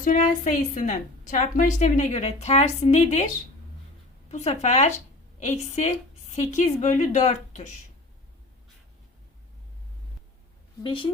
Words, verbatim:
Rasyonel sayısının çarpma işlemine göre tersi nedir? Bu sefer eksi sekiz bölü dörttür. beşinci